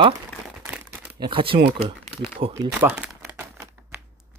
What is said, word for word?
그냥 같이 먹을 거예요. 육포, 일바.